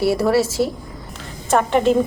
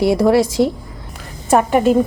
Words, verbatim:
দিয়ে ধরেছি। চারটা ডিম